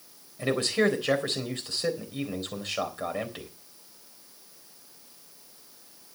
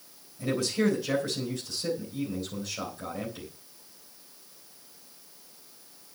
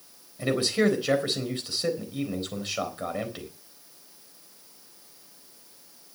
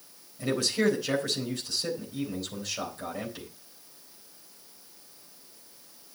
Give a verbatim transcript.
and it was here that Jefferson used to sit in the evenings when the shop got empty.